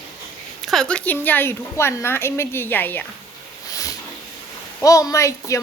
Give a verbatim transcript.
เขาก็กินยาอยู่ทุกวันนะไอ้เม็ดใหญ่ๆอ่ะโอ้ไม่เกี่ยว